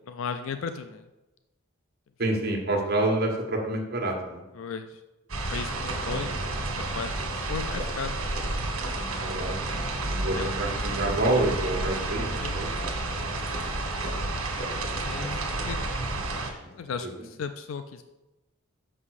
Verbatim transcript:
não há dinheiro para tudo, né? Sim, sim, para a Austrália não deve ser propriamente barato, não é? Pois, um país como o Japão, quanto mais rico for, mais caro. Verdade. Vou tentar comprar dólares ou o resto disso, então, É, é, mas acho que se a pessoa quis